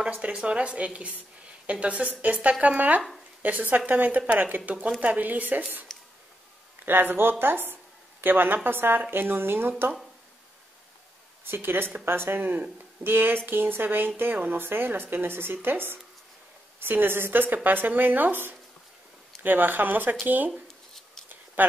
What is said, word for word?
horas, tres horas, X. Entonces esta cámara es exactamente para que tú contabilices las gotas que van a pasar en un minuto. Si quieres que pasen diez, quince, veinte o no sé, las que necesites. Si necesitas que pase menos, le bajamos aquí